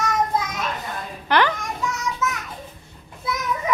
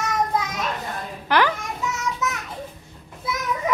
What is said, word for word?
Hả?